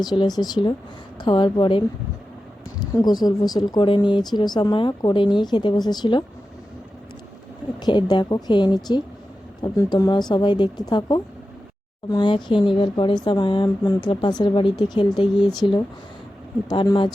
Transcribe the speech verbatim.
চলে এসেছিলো। খাওয়ার পরে গোসল ফোসল করে নিয়েছিল সময়, করে নিয়ে খেতে বসেছিল। খেয়ে দেখো খেয়ে নিচ্ছি, তোমরা সবাই দেখতে থাকো। মায়া খেয়ে নেবার পরে মায়া মতলব পাশের বাড়িতে খেলতে গিয়েছিল, তার মাঝ